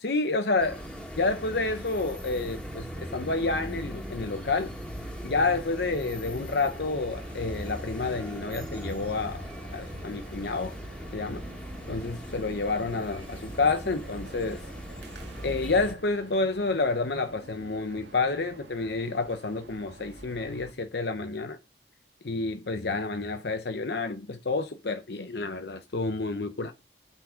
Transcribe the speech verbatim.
Sí, o sea, ya después de eso, eh, pues, estando allá en el en el local, ya después de de un rato, eh, la prima de mi novia se llevó a a a mi cuñado, se llama. Entonces, se lo llevaron a a su casa. Entonces, eh, ya después de todo eso, la verdad me la pasé muy, muy padre. Me terminé acostando como seis y media, siete de la mañana. Y, pues, ya en la mañana fui a desayunar y, pues, todo súper bien, la verdad, estuvo muy, muy curado.